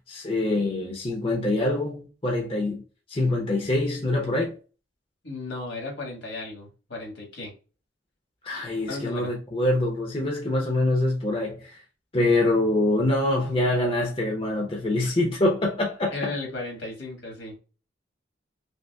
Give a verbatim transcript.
eh, cincuenta y algo, cuarenta y cincuenta y seis, ¿no era por ahí? No, era cuarenta y algo. ¿cuarenta y qué? Ay, es Ah, que no, no era. recuerdo, pues sí, ves que más o menos es por ahí. Pero no, ya ganaste, hermano, te felicito. Era el cuarenta y cinco, sí.